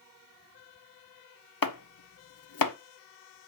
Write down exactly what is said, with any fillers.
(no speech)